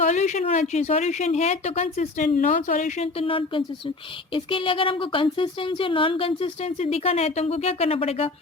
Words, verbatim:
Solution होना चाहिए, solution है तो कंसिस्टेंट, नॉन सॉल्यूशन तो नॉन कंसिस्टेंट। इसके लिए अगर हमको कंसिस्टेंसी और नॉन कंसिस्टेंसी दिखाना है तो हमको क्या करना पड़ेगा,